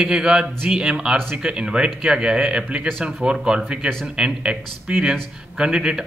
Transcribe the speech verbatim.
देखिएगा जीएमआरसी का इनवाइट किया गया है application for qualification and experience candidate